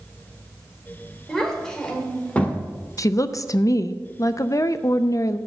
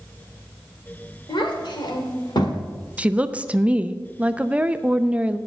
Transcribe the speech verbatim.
She looks to me like a very ordinary